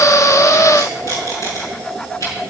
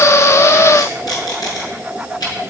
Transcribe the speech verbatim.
(no speech)